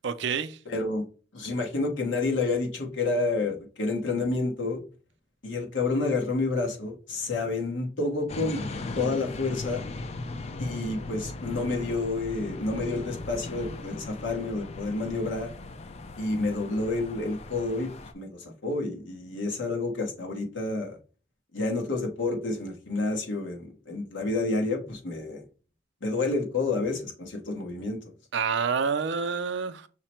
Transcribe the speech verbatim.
Ok. pero pues imagino que nadie le había dicho que era, que era entrenamiento y el cabrón agarró mi brazo, se aventó con toda la fuerza y pues no me dio, eh, no me dio el espacio de poder zafarme o de poder maniobrar y me dobló el, el codo y pues me lo zafó y, y es algo que hasta ahorita ya en otros deportes, en el gimnasio, en, en la vida diaria, pues me, me duele el codo a veces con ciertos movimientos. Ah.